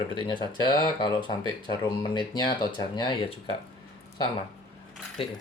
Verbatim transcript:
detiknya saja. Kalau sampai jarum menitnya atau jamnya ya juga sama. Oke.